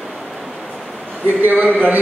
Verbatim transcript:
ये केवल गणित